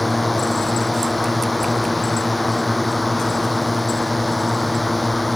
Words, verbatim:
(no speech)